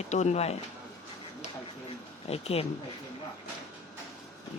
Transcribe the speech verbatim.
ตุนไว้ไข่เค็ม